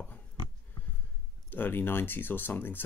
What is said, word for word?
early nineties or something. So